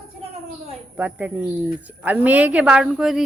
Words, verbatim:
পাত্তা নিয়ে নিয়েছি। আমি মেয়েকে বারণ করে দিই